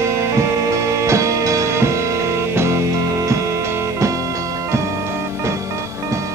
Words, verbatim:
(no speech)